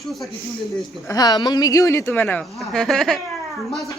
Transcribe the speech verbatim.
हा मग मी घेऊन येतो म्हणा.